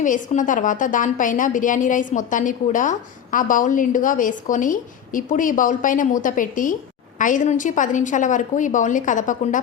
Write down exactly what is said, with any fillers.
వేసుకున్న తర్వాత దానిపైన బిర్యానీ రైస్ మొత్తాన్ని కూడా ఆ బౌల్ నిండుగా వేసుకొని ఇప్పుడు ఈ బౌల్ పైన మూత పెట్టి ఐదు నుంచి పది నిమిషాల వరకు ఈ బౌల్ని కదపకుండా